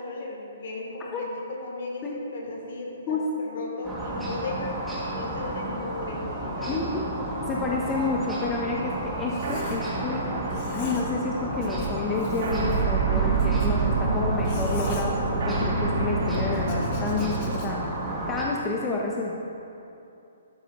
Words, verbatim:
Que como que tú como amiguis, pero así, roto, se parece mucho, pero mira que este, este, este, ay, no sé si es porque lo estoy leyendo o porque no está como mejor logrado, porque creo que es una historia de verdad tan, o sea, cada misterio se va a resolver.